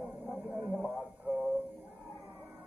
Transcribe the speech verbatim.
Marco